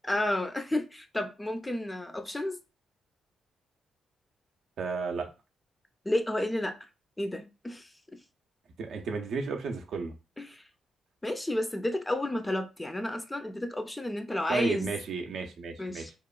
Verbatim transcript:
اه طب ممكن اوبشنز؟ آه لا. ليه؟ هو ايه اللي لا؟ ايه ده؟ انت انت ما اديتنيش اوبشنز في كله. ماشي، بس اديتك اول ما طلبت، يعني انا اصلا اديتك اوبشن ان انت لو طيب عايز. ماشي ماشي ماشي ماشي. ماشي.